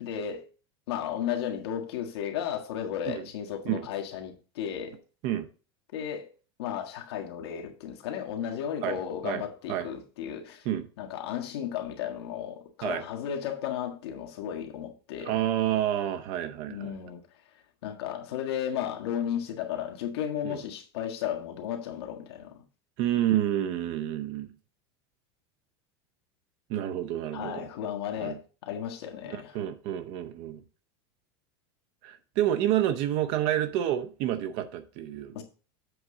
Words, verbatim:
で、まあ同じように同級生がそれぞれ新卒の会社に行って、うん、で、まあ社会のレールっていうんですかね、同じようにこう頑張っていくっていう、はいはい、なんか安心感みたいなのから外れちゃったなっていうのをすごい思って、ああ、はいはいはい。うん、なんかそれでまあ浪人してたから受験ももし失敗したらもうどうなっちゃうんだろうみたいな。うーん、なるほどなるほはい、ど。不安ははい。ね、ありましたよね。うんうんうんうん。でも今の自分を考えると今でよかったっていう。